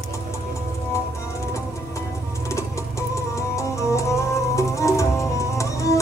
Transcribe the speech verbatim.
(no speech)